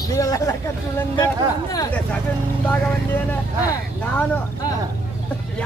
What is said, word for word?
ನೀವೆಲ್ಲ ಕಟ್ಟುಲಿಂದ ಸಗನ್ ಭಾಗವನ್ನೇನ ನಾನು